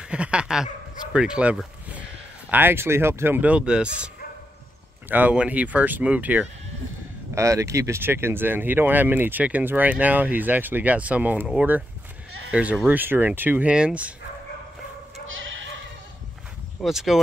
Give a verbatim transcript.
It's pretty clever. I actually helped him build this uh, when he first moved here uh, to keep his chickens in. He don't have many chickens right now. He's actually got some on order. There's a rooster and two hens. What's going on?